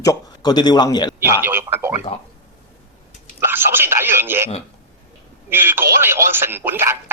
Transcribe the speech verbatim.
捉嗰啲撩楞嘢。呢樣嘢我要反駁你講。嗱，首先第一樣嘢，嗯、如果你按成本價